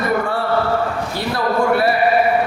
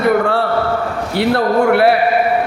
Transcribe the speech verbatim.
சொல்றோம் இந்த ஊர்ல